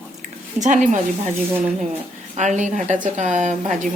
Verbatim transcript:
झाली माझी भाजी बनवून. हे आळणी घाटाचं का भाजी